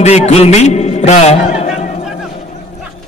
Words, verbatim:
गुल्मी र